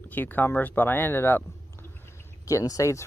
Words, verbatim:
cucumbers, but I ended up getting seeds